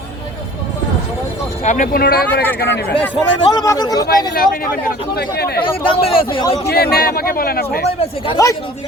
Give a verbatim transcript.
আপনি পনেরো টাকা করে কেন নেবেন? সবাই সবাই নিলে আপনি নেবেন কেন? কোন ভাই কে নেয়? দাম বেড়ে আছে ভাই, কে নেয় আমাকে বলেন আপনি।